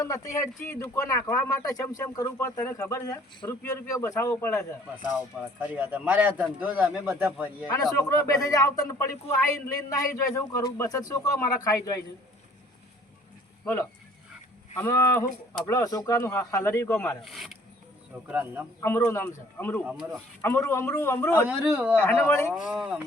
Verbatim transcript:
નથી હેડચી દુકાન નાખવા માટે શમ શમ કરવું પડે તને ખબર છે રૂપિયો રૂપિયો બસાવવો પડે છે બસાવવો પડે ખરી વાત મારે આ ધંધો છે અમે બધા ફરીએ અને છોકરો બેસે જ આવતા ને પડીકું આઈને લઈને નાહી જાય છે હું કરું બસ છોકરો મારા ખાઈ જાય છે બોલો અમે હું આપણો છોકરાનું હાલરી કહો મારે છોકરાનું નામ અમરું નામ છે અમરું અમરું અમરું અમરું અમરું અમરું